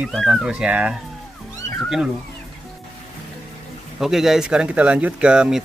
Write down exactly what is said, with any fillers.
Tonton terus ya. Masukin dulu. Oke guys, sekarang kita lanjut ke